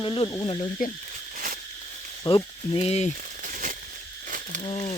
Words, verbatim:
ลื่นๆอู้หน่อยเลยเพื่อนปึ๊บนี่โอ้